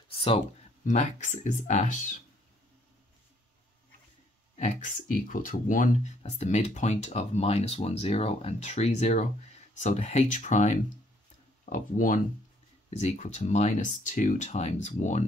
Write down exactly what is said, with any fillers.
So max is at x equal to one. That's the midpoint of minus one, zero and three, zero. So the h prime of one is equal to minus two times one